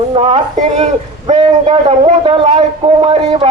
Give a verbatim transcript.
நாட்டில் வேங்கட முதலாய் குமரி